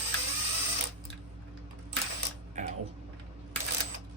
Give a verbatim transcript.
Ow.